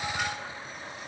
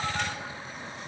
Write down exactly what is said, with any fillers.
(no speech)